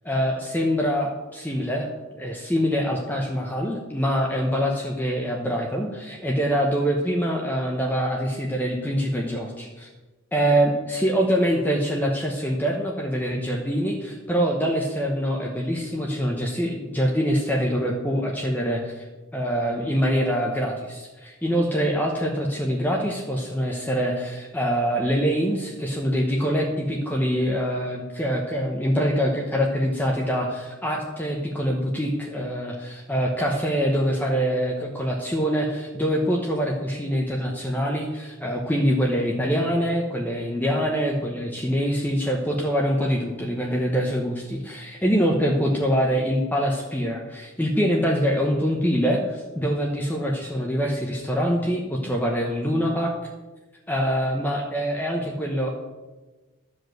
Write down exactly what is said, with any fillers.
Eh, sembra simile, è simile al Taj Mahal, ma è un palazzo che è a Brighton ed era dove prima eh, andava a risiedere il principe George. Eh, sì, ovviamente c'è l'accesso interno per vedere i giardini, però dall'esterno è bellissimo, ci sono giasti- giardini esterni dove può accedere eh, in maniera gratis. Inoltre altre attrazioni gratis possono essere eh, le lanes, che sono dei vicoletti piccoli, eh, che- che- in pratica ca- caratterizzati da arte, piccole boutique, eh, eh, caffè dove fare colazione, dove può trovare cucine internazionali, eh, quindi quelle italiane, quelle indiane, quelle cinesi, cioè può trovare un po' di tutto, dipende dai suoi gusti. Ed inoltre può trovare il Palace Pier. Il pier in pratica è un pontile dove al di sopra ci sono diversi ristoranti, può trovare un Luna Park, eh, ma è, è anche quello.